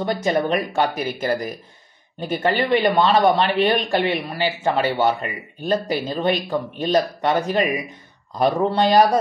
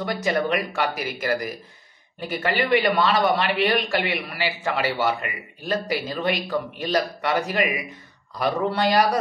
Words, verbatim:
சுப செலவுகள் காத்திருக்கிறது. இன்னைக்கு கல்வியில மாணவ மாணவிகள் கல்வியில் முன்னேற்றம் அடைவார்கள். இல்லத்தை நிர்வகிக்கும் இல்லத்தரசிகள் அருமையாக